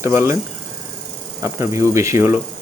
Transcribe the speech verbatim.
করতে পারলেন, আপনার ভিউ বেশি হলো।